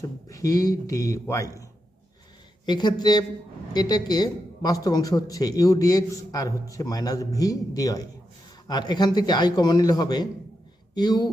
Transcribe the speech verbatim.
V D Y. এক্ষেত্রে এটাকে বাস্তব অংশ হচ্ছে ইউ ডিএক্স আর হচ্ছে মাইনাস ভি ডি ওয়াই। আর এখান থেকে আই কমন নিলে হবে ইউ